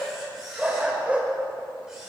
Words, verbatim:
(no speech)